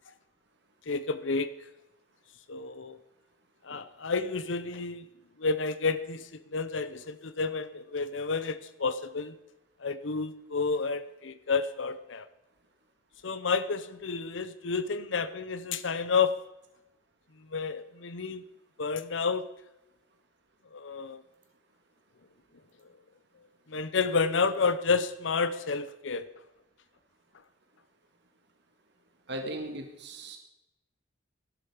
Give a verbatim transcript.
take a break. So uh, I usually, when I get these signals, I listen to them, and whenever it's possible, I do go and take a short nap. So my question to you is: do you think napping is a sign of ma- mini burnout, uh, mental burnout, or just smart self care? I think it's